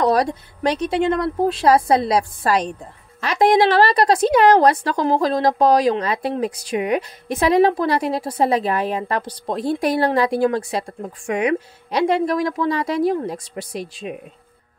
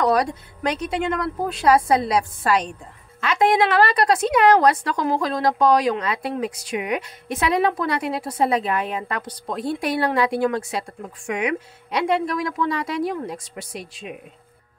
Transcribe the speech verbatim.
Makikita nyo naman po siya sa left side. At ayan na nga mga kakasina, once na kumukulo na po yung ating mixture, isalin lang po natin ito sa lagayan. Tapos po, hintayin lang natin yung mag-set at mag-firm. And then, gawin na po natin yung next procedure.